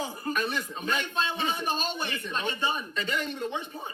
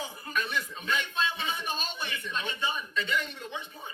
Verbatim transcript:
Hey, listen, I'm not fighting behind the hallway listen, like bro, you're done. And that ain't even the worst part.